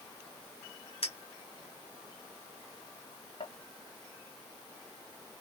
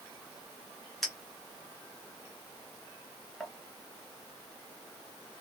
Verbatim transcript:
(no speech)